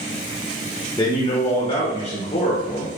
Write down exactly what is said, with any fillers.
Then you know all about using chloroform.